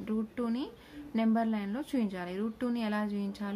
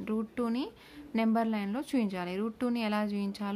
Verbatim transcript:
Route టూని number లైన్లో చూపించాలి. రూట్ టూని ఎలా చూపించాలో